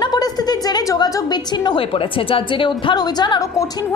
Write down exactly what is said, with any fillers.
পরিস্থিতির জেরে যোগাযোগ বিচ্ছিন্ন হয়ে পড়েছে, যার জেরে উদ্ধার অভিযান আরো কঠিন